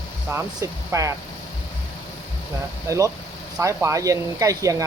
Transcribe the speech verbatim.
สามสิบแปดนะในรถซ้ายขวาเย็นใกล้เคียงกัน